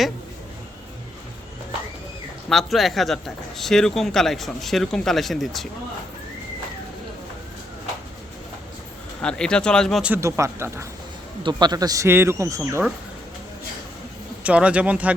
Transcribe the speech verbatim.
মাত্র এক হাজার টাকা। সেরকম কালেকশন সেরকম কালেকশন দিচ্ছি। আর এটা চলে আসবে হচ্ছে দোপাট্টাটা। দোপাট্টাটা সেরকম সুন্দর, চড়া যেমন থাকবে